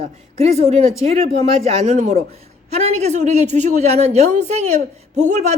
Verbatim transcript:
그래서 우리는 죄를 범하지 않으므로 하나님께서 우리에게 주시고자 하는 영생의 복을 받은